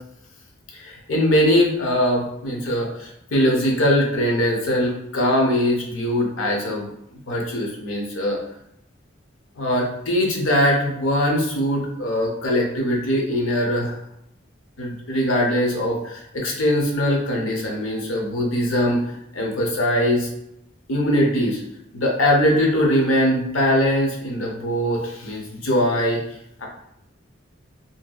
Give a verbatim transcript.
In many uh, means, uh, philosophical traditions, calm is viewed as a virtue, means uh, uh, teach that one should uh, collectively inner regardless of external condition, means uh, Buddhism emphasize immunities, the ability to remain balanced in the both, means joy